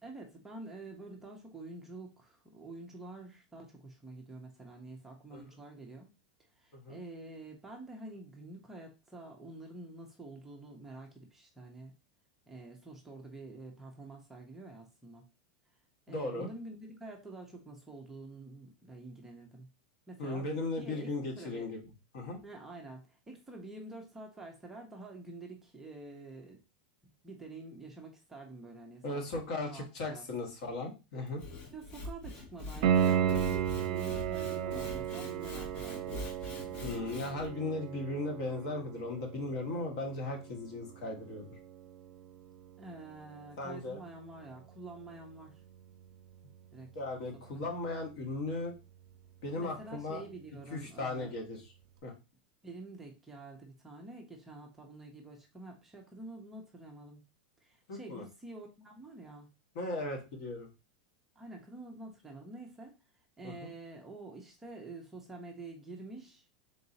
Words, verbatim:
Evet, ben e, böyle daha çok oyunculuk, oyuncular daha çok hoşuma gidiyor mesela. Niyeyse aklıma Hı hı. oyuncular geliyor. Hı hı. E, ben de hani günlük hayatta onların nasıl olduğunu merak edip işte hani e, sonuçta orada bir e, performans sergiliyor ya aslında. E, Doğru. onların gündelik hayatta daha çok nasıl olduğuyla ilgilenirdim. Hı, Mesela benimle bir bir gün ekstra geçireyim bir, gibi. Hı hı. he, aynen, ekstra bir yirmi dört saat verseler daha gündelik e, bir deneyim yaşamak isterdim böyle hani Öyle sadece sokağa rahatça. çıkacaksınız falan. Hı hı. Ya sokağa da çıkmadan yani böyle bir gündelik hayatım falan olsa onu merak ederdim. Hmm, ya her günleri birbirine benzer midir onu da bilmiyorum ama bence herkes cihaz kaydırıyordur. Ee, Sence? kaydırmayan var ya, kullanmayan var direkt Yani sokağa. kullanmayan ünlü benim Mesela şeyi aklıma iki biliyorum, üç tane e, gelir. Hı. benim de geldi bir tane. Geçen hatta bununla ilgili bir açıklama yapmış. Ya kadın adını hatırlayamadım. Türk Şey, bu mü? C E O oynayan var ya. Ne, evet biliyorum. Aynen, kadın adını hatırlayamadım. Neyse. Hı hı. Ee, o işte e, sosyal medyaya girmiş.